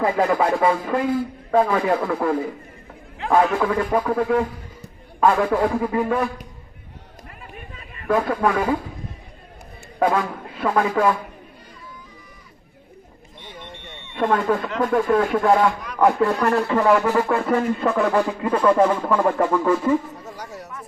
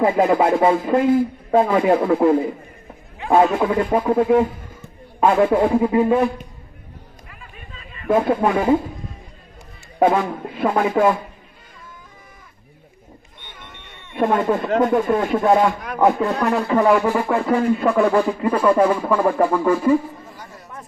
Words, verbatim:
সাইডলাইনের বাইরে বল সুইং রাঙামাটির অনুকূলে। আয়োজক কমিটির পক্ষ থেকে আগত অতিথিবৃন্দ, দর্শক মন্ডলী এবং সম্মানিত সম্মানিত ফুটবল প্রেমী যারা আজকের ফাইনাল খেলা উপভোগ করছেন, সকলের প্রতি কৃতজ্ঞতা এবং ধন্যবাদ জ্ঞাপন করছি।